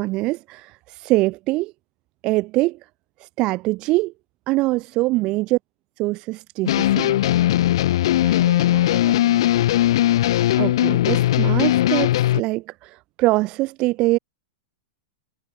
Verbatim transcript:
One is safety, ethic, strategy, and also major resources decision. Okay, the small steps like process detail